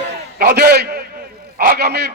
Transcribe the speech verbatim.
কাজেই আগামী